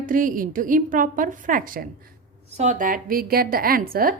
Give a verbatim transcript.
three into improper fraction. So that we get the answer